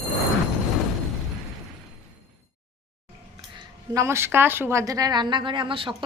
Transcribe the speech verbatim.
নমস্কার, সুভদ্রা রান্নাঘরে আমার সকল